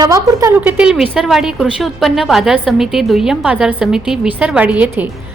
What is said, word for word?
नवापूर तालुक्यातील विसरवाडी कृषी उत्पन्न बाजार समिती दुय्यम बाजार समिती विसरवाडी येथे